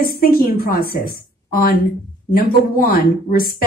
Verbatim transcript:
This thinking process on number one, respect.